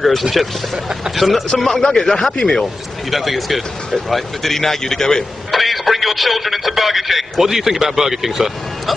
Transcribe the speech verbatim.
and chips. some, some mutton nuggets, a Happy Meal. You don't think it's good, right? But did he nag you to go in? Please bring your children into Burger King. What do you think about Burger King, sir?